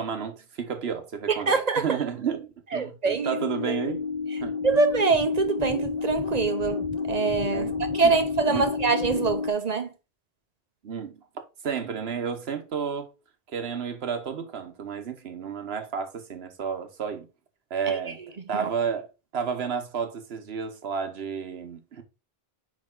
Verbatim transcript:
mas não fica pior, você vai contar. Bem tá isso, tudo bem aí? Tudo bem, tudo bem, tudo tranquilo. É, só querendo fazer umas viagens loucas, né? Hum, sempre, né? Eu sempre tô querendo ir pra todo canto, mas enfim, não, não é fácil assim, né? Só, só ir. É, tava, tava vendo as fotos esses dias lá de,